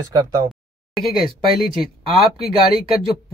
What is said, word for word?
करता हूँ। देखिए गाइस, पहली चीज आपकी गाड़ी का जो